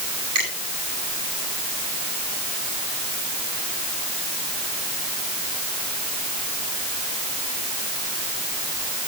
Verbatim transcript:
(no speech)